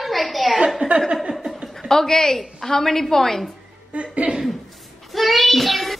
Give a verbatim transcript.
right there. Okay, how many points? Three and